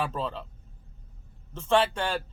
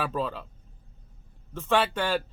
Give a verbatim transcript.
I brought up. The fact that